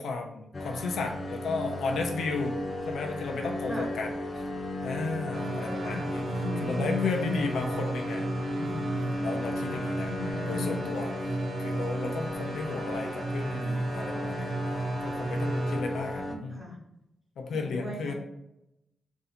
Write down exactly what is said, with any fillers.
ความความซื่อสัตย์แล้วก็ honest view ใช่ไหมคือเราไม่ต้องโกหกกันอ่าประมาณนี้คือเราได้เพื่อนดีๆมาคนหนึ่งไงเราเราคิดอย่างนี้นะโดยส่วนตัวคือเราเราก็คงไม่ห่วงอะไรกับเพื่อนดีๆอะไรประมาณนี้ก็คงไม่ต้องคิดอะไรมากก็เพื่อนเลี้ยงเพื่อน